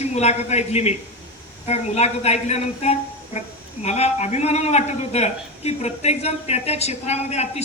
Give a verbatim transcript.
मुलाखत ऐकली मी, तर मुलाखत ऐकल्यानंतर मला अभिमानानं वाटत होतं की प्रत्येक जण त्या त्या क्षेत्रामध्ये अतिशय